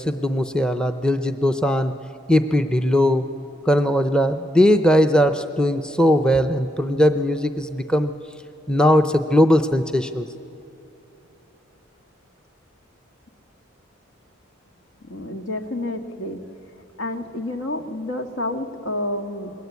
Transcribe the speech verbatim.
Sidhu Moosewala, Diljit Dosanjh, A P Dhillon, Karan Aujla, they guys are doing so well, and Punjabi music has become, now it's a global sensation. Definitely. And you know, the South um,